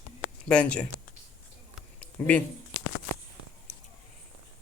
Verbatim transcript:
Bence. Bin.